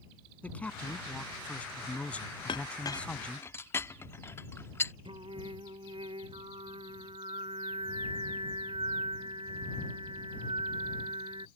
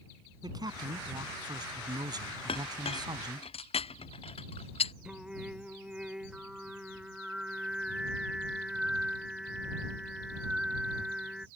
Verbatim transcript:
The captain walked first with Moser, a veteran sergeant.